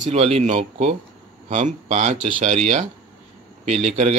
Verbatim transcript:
Pencil वाली नोक को हम पाँच अशारिया पे लेकर गए।